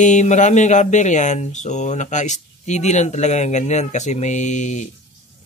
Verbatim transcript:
May maraming rubber yan. So, naka-steady lang talaga yung ganyan kasi may